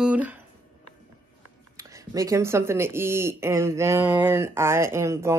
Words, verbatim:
food, make him something to eat, and then I am going